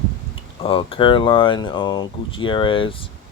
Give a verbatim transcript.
uh, Caroline um, Gutierrez